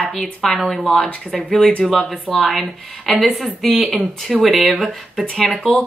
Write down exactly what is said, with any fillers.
Happy it's finally launched because I really do love this line. And this is the Intuitive Botanical